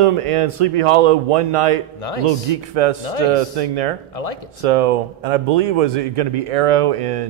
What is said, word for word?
And Sleepy Hollow one night, nice. Little Geek Fest nice. uh, thing there. I like it. So, and I believe was it going to be Arrow in